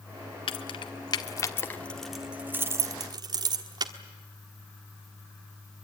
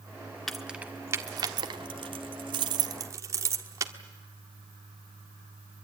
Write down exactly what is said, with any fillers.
(no speech)